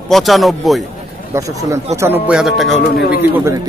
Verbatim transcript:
পঁচানব্বই। দর্শক শুনলেন পঁচানব্বই হাজার টাকা হলেও নিয়ে বিক্রি করবেন।